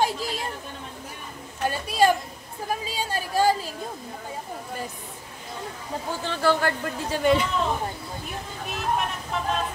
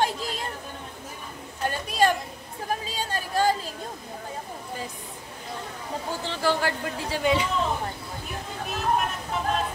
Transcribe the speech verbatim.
Ay, Gian. Alati, sa mamliyan, arigaling. Yun, kaya ko. Bes. Naputol ko ang cardboard ni Jamel.